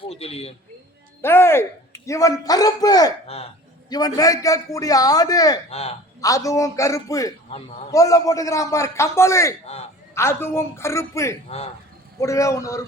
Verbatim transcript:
டேய் இவன் கருப்பு, இவன் மேய்க்கக்கூடிய ஆடு அதுவும் கருப்பு, கொல்ல போட்டுக்கிறான் பார் கம்பளி அதுவும் கருப்பு, கூடவே ஒண்ணு ஒரு